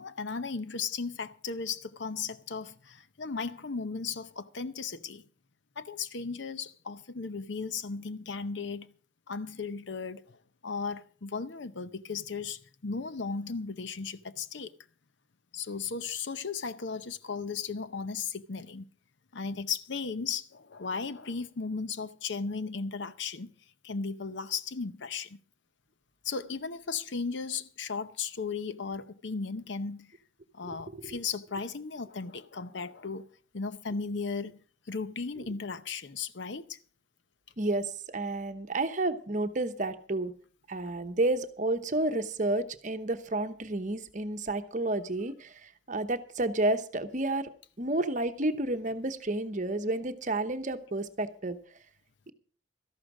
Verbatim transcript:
Another interesting factor is the concept of you know, micro moments of authenticity. I think strangers often reveal something candid, unfiltered, or vulnerable because there's no long term relationship at stake. So, so social psychologists call this, you know, honest signaling, and it explains why brief moments of genuine interaction can leave a lasting impression. So, even if a stranger's short story or opinion can uh, feel surprisingly authentic compared to, you know, familiar routine interactions, right? Yes, and I have noticed that too. And there's also research in the frontiers in psychology uh, that suggest we are more likely to remember strangers when they challenge our perspective.